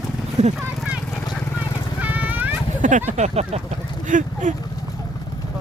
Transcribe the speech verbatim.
ขอถ่ายคลิปหน่อยนะคะ